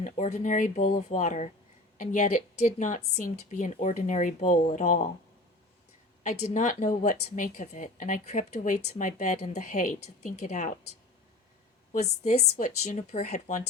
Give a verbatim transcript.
an ordinary bowl of water, and yet it did not seem to be an ordinary bowl at all. I did not know what to make of it, and I crept away to my bed in the hay to think it out. Was this what Juniper had wanted